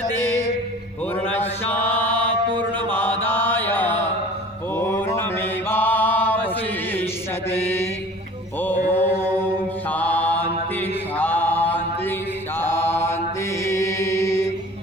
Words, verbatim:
पूर्णस्य पूर्णमादाय पूर्णमेवावशिष्यते। ॐ शान्ति शान्ति शान्ति।